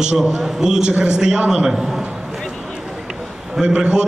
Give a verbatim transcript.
Що, будучи християнами, ми приходимо